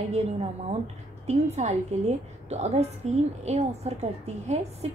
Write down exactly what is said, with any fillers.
दे दो अमाउंट तीन साल के लिए, तो अगर स्कीम ए ऑफ़र करती है सिक्स